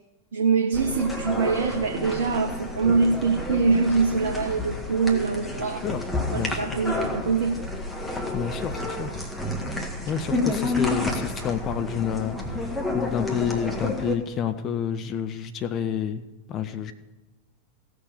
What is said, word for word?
Je me dis, si tu voyages, bah, déjà, on me respecte tous les jours du lavage de l'eau, je sais pas. Bien sûr, c'est sûr. Ouais, surtout si, si, si on parle d'un pays, d'un pays qui est un peu, je, je dirais, ben je,